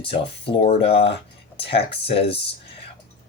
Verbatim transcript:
to Florida, Texas,